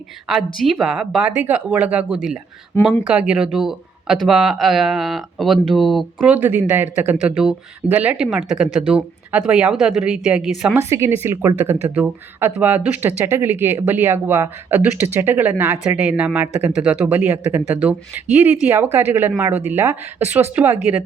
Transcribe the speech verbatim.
ಆ ಜೀವ ಬಾಧೆಗೆ ಒಳಗಾಗೋದಿಲ್ಲ. ಮಂಕಾಗಿರೋದು ಅಥವಾ ಒಂದು ಕ್ರೋಧದಿಂದ ಇರ್ತಕ್ಕಂಥದ್ದು, ಗಲಾಟೆ ಮಾಡ್ತಕ್ಕಂಥದ್ದು, ಅಥವಾ ಯಾವುದಾದ್ರೂ ರೀತಿಯಾಗಿ ಸಮಸ್ಯೆಗೆ ಸಿಲುಕೊಳ್ತಕ್ಕಂಥದ್ದು, ಅಥವಾ ದುಷ್ಟ ಚಟಗಳಿಗೆ ಬಲಿಯಾಗುವ ದುಷ್ಟ ಚಟಗಳನ್ನು ಆಚರಣೆಯನ್ನು ಮಾಡ್ತಕ್ಕಂಥದ್ದು ಅಥವಾ ಬಲಿಯಾಗ್ತಕ್ಕಂಥದ್ದು, ಈ ರೀತಿ ಯಾವ ಕಾರ್ಯಗಳನ್ನು ಮಾಡೋದಿಲ್ಲ. ಸ್ವಸ್ಥವಾಗಿರುತ್ತೆ.